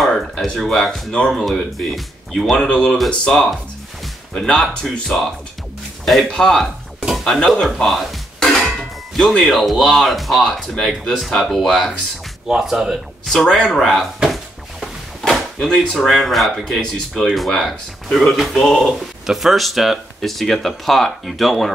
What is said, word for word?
hard as your wax normally would be. You want it a little bit soft, but not too soft. A pot, another pot. You'll need a lot of pot to make this type of wax. Lots of it. Saran wrap. You'll need saran wrap in case you spill your wax. There goes a bowl. The first step is to get the pot you don't want to